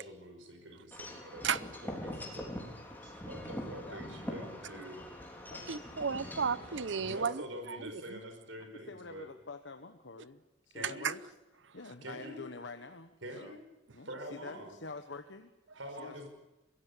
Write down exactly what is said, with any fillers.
So you can just What the fuck you? Why you say whatever the fuck I want, Corey? Can it work? Yeah, I am doing it right now. Yeah. See that? See how it's working? How long is